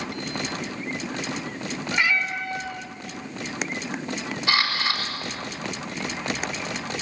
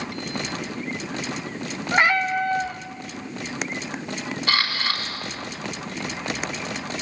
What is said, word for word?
(no speech)